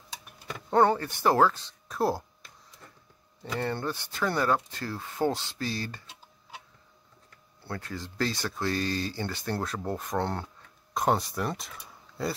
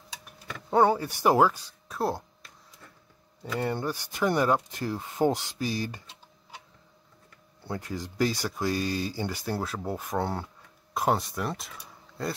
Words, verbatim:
Oh no, it still works. Cool. And let's turn that up to full speed, which is basically indistinguishable from constant.